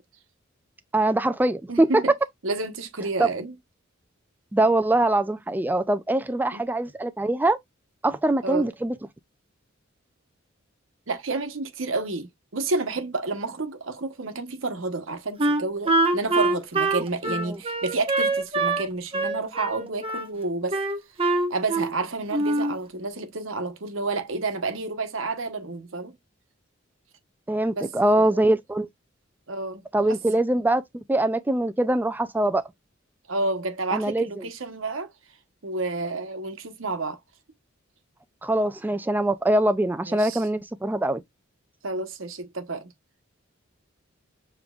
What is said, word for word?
آه ده حرفيا. لازم تشكريها طب يعني. ده والله العظيم حقيقة. اه طب اخر بقى حاجة عايزة اسألك عليها، اكتر مكان اه بتحبي تروحي؟ لا، في اماكن كتير قوي. بصي انا بحب لما اخرج اخرج في مكان فيه فرهضه، عارفه انت الجو ده، ان انا افرهد في المكان، ما يعني مم. يبقى فيه اكتيفيتيز في المكان، مش ان انا اروح اقعد واكل وبس. ابقى ازهق، عارفه من النوع اللي بيزهق على طول، الناس اللي بتزهق على طول، اللي هو لا ايه ده، انا بقالي ربع ساعه قاعده يلا نقوم، فاهمه. فهمتك، بس ف اه زي الفل. اه طب انت بس لازم بقى تشوفي اماكن من كده نروحها سوا بقى. اه بجد ابعت انا لك لازم. اللوكيشن بقى و... ونشوف مع بعض. خلاص ماشي انا موافقة، يلا بينا عشان انا كمان ماشي، نفسي فرهدة قوي. خلاص ماشي اتفقنا.